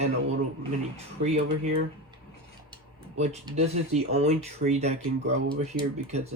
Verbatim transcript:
and a little mini tree over here. Which this is the only tree that can grow over here because